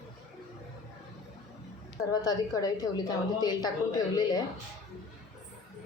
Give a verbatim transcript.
सर्वात आधी कढई ठेवली, त्यामध्ये तेल टाकून ठेवलेलं आहे.